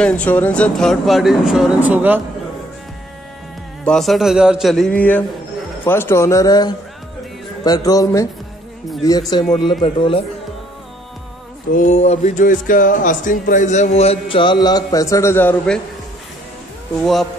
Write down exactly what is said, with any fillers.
Insurance है, third party insurance होगा, बासठ हजार चली हुई है, फर्स्ट ओनर है, पेट्रोल में वी एक्स आई मॉडल है, पेट्रोल है। तो अभी जो इसका आस्किंग प्राइस है वो है चार लाख पैंसठ हजार रुपये। तो वो आप